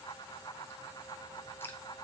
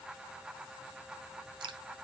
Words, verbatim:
(no speech)